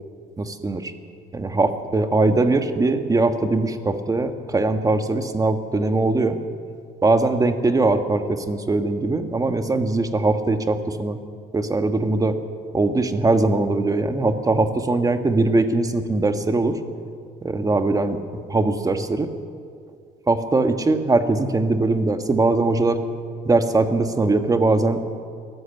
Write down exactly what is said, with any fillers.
nasıl denir? Yani haft eee, ayda bir, bir bir hafta, bir buçuk haftaya kayan tarzda bir sınav dönemi oluyor. Bazen denk geliyor arka arkaya senin söylediğin gibi ama mesela bizde işte hafta içi, hafta sonu vesaire durumu da olduğu için her zaman olabiliyor yani. Hatta hafta sonu genellikle bir ve ikinci sınıfın dersleri olur. Eee, daha böyle hani havuz dersleri. Hafta içi herkesin kendi bölüm dersi. Bazen hocalar ders saatinde sınav yapıyor, bazen